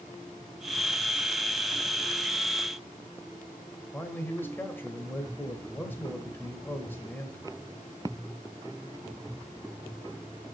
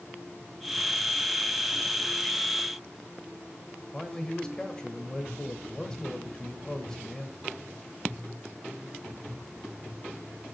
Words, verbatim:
Finally, he was captured and led forth once more between August and Antony.